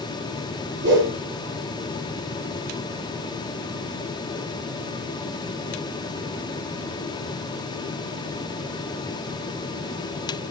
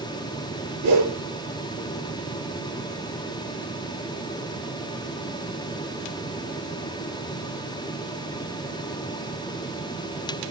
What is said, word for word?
(no speech)